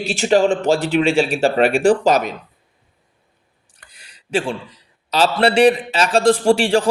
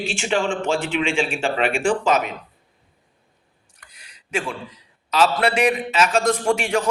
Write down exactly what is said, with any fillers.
কিছুটা হলো positive result কিন্তু আপনারা কিন্তু পাবেন। দেখুন, আপনাদের একাদশপতি যখন